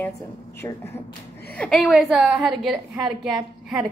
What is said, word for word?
And shirt. Anyways, uh, had to get had to get had to